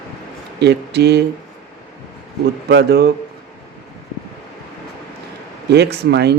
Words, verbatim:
একটি উৎপাদক x minus